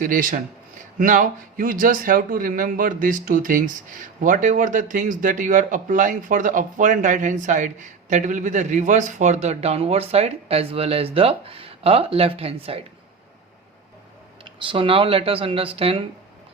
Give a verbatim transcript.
inspiration. Now you just have to remember these two things. Whatever the things that you are applying for the upward and right hand side, that will be the reverse for the downward side as well as the uh, left hand side. So now let us understand